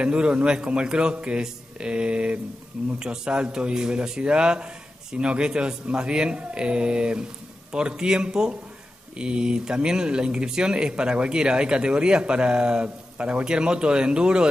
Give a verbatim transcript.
El enduro no es como el cross, que es eh, mucho salto y velocidad, sino que esto es más bien eh, por tiempo, y también la inscripción es para cualquiera. Hay categorías para, para cualquier moto de enduro.